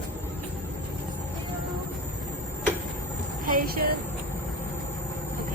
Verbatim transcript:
Patient